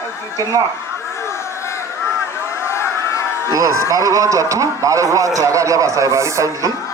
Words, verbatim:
Yes, Marijuana too. Marijuana jaga dia bahasa Bali kindly.